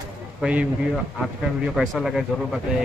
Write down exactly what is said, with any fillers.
भाई वीडियो आज का वीडियो कैसा लगा ज़रूर बताइए।